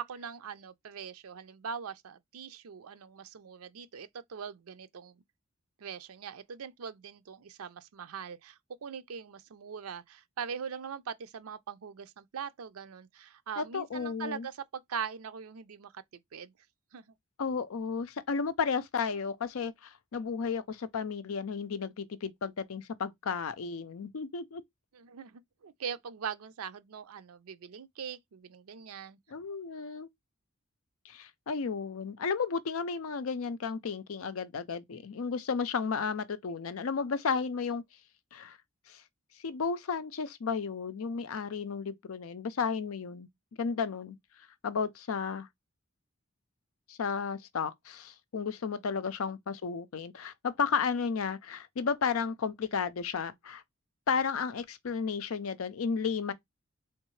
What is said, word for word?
ako ng ano presyo halimbawa sa tissue anong mas mura dito, ito twelve ganitong presyo niya, ito din twelve din 'tong isa mas mahal, kukunin ko yung mas mura. Pareho lang naman pati sa mga panghugas ng plato gano'n. Ah, minsan lang Totoo. talaga sa pagkain ako yung hindi makatipid. Oo, sa alam mo parehas tayo kasi nabuhay ako sa pamilya na hindi nagtitipid pagdating sa pagkain. Kaya 'pag bagong sahod 'no, ano bibiling cake, bibiling ganyan. Mm. Ayun, alam mo buti nga may mga ganyan kang thinking agad-agad, eh, yung gusto mo siyang ma ah, matutunan. Alam mo basahin mo yung si Bo Sanchez ba yun, yung may-ari nung libro na yun, basahin mo yun, ganda nun, about sa sa stocks, kung gusto mo talaga siyang pasukin. Napakaano niya, 'di ba parang komplikado siya, parang ang explanation niya dun in layman